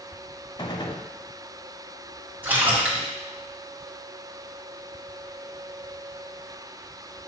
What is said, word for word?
(no speech)